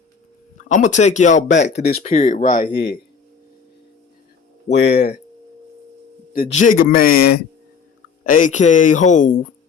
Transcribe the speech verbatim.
I'm going to take y'all back to this period right here where the Jigga Man, aka Hove,